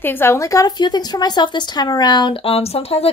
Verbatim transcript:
things. I only got a few things for myself this time around. Um, sometimes I